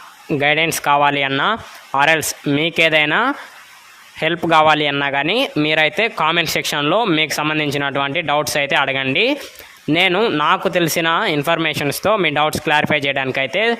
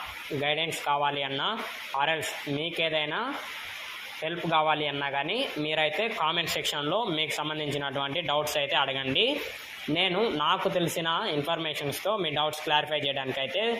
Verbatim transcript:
Guidance కావాలి అన్నా ఆర్ఎల్స్ మీకేదైనా హెల్ప్ కావాలి అన్నా కానీ మీరైతే కామెంట్ సెక్షన్లో మీకు సంబంధించినటువంటి డౌట్స్ అయితే అడగండి. నేను నాకు తెలిసిన ఇన్ఫర్మేషన్స్తో మీ డౌట్స్ క్లారిఫై చేయడానికైతే